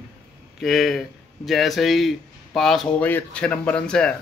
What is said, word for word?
कि जैसे ही पास हो गई अच्छे नंबर से